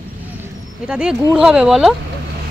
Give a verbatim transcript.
এটা দিয়ে গুড় হবে বলো?